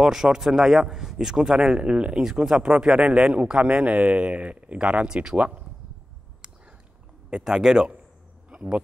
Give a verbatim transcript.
Hor sortzen daia hizkuntza propioaren lehen ukamen garrantzitsua. Eta gero,